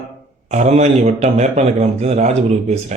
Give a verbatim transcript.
அறந்தாங்கி வட்டம் மேற்பானை கிராமத்துலேருந்து ராஜகுரு பேசுகிறேன்.